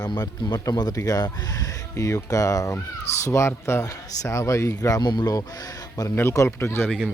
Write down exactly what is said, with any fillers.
మొట్టమొదటిగా ఈ యొక్క స్వార్థ సేవ ఈ గ్రామంలో మరి నెలకొల్పడం జరిగింది.